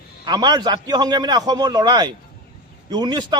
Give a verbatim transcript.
আমাৰ জাতীয় সংগ্ৰামী অসমৰ লৰাই ইউনিছ